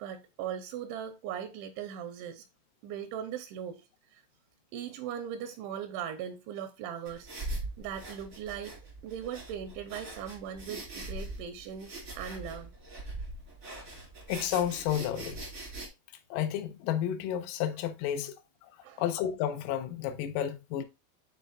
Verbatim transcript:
but also the quiet little houses built on the slopes, each one with a small garden full of flowers that looked like they were painted by someone with great patience and love. It sounds so lovely. I think the beauty of such a place also come from the people who